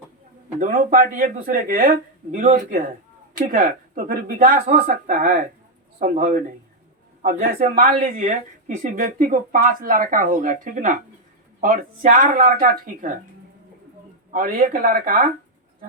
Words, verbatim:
दोनों पार्टी एक दूसरे के विरोध के है, ठीक है, तो फिर विकास हो सकता है? संभव नहीं है। अब जैसे मान लीजिए किसी व्यक्ति को पांच लड़का होगा, ठीक ना, और चार लड़का ठीक है और एक लड़का